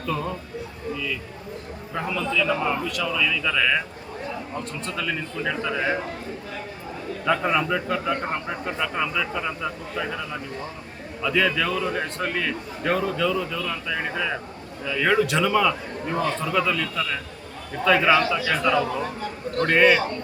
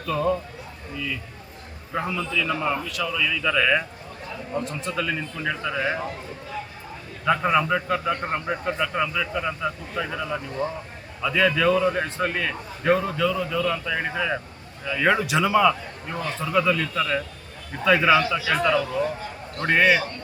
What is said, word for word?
ಈ ಗೃಹ ಮಂತ್ರಿ ನಮ್ಮ ಅಮಿತ್ ಶಾ ಅವರು ಏನಿದ್ದಾರೆ ಅವರು ಸಂಸದಲ್ಲಿ ನಿಂತ್ಕೊಂಡು ಹೇಳ್ತಾರೆ doctor Ambedkar doctor Ambedkar doctor Ambedkar ಅಂತ ಕೂಗ್ತಾ ಇದ್ದಾರಲ್ಲ ನೀವು. ಅದೇ ದೇವರ ಹೆಸರಲ್ಲಿ ದೇವರು ದೇವರು ದೇವರು ಅಂತ ಹೇಳಿದರೆ ಏಳು ಜನ್ಮ ನೀವು ಸ್ವರ್ಗದಲ್ಲಿ ಇರ್ತಾರೆ ಇರ್ತಾ ಇದ್ದೀರಾ ಅಂತ ಕೇಳ್ತಾರೆ ಅವರು. ನೋಡಿ,